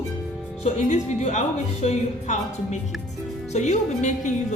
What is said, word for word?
So in this video I will be showing you how to make it. So you will be making use